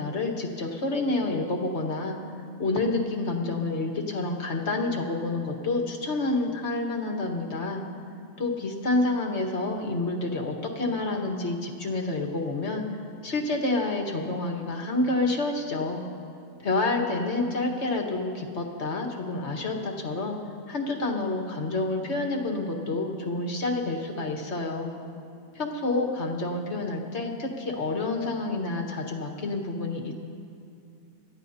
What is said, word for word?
를 직접 소리내어 읽어보거나 오늘 느낀 감정을 일기처럼 간단히 적어보는 것도 추천할 만하답니다. 또 비슷한 상황에서 인물들이 어떻게 말하는지 집중해서 읽어보면 실제 대화에 적용하기가 한결 쉬워지죠. 대화할 때는 짧게라도 기뻤다, 조금 아쉬웠다처럼 한두 단어로 감정을 표현해보는 것도 좋은 시작이 될 수가 있어요. 평소 감정을 표현할 때 특히 어려운 상황이나 자주 막히는 부분이